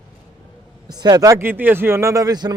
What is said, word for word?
ਸਹਾਇਤਾ ਕੀਤੀ, ਅਸੀਂ ਉਹਨਾਂ ਦਾ ਵੀ